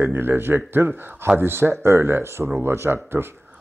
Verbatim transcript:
denilecektir. Hadise öyle sunulacaktır.